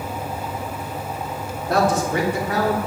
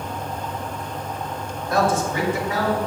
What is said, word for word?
Now just break the ground.